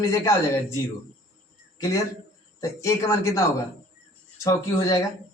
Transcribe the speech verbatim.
नीचे क्या हो जाएगा जीरो। क्लियर। तो ए का मान कितना होगा छः क्यू हो जाएगा।